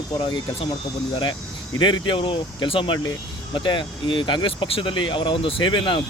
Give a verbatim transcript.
ಪರವಾಗಿ ಕೆಲಸ ಮಾಡ್ಕೊಂಡು ಬಂದಿದ್ದಾರೆ. ಇದೇ ರೀತಿ ಅವರು ಕೆಲಸ ಮಾಡಲಿ. ಮತ್ತು ಈ ಕಾಂಗ್ರೆಸ್ ಪಕ್ಷದಲ್ಲಿ ಅವರ ಒಂದು ಸೇವೆಯನ್ನು